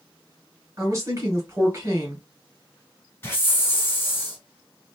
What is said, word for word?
I was thinking of poor Cain.